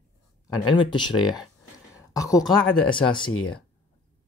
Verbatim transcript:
عن علم التشريح، اكو قاعدة اساسية